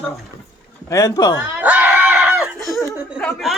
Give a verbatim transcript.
Ayan po.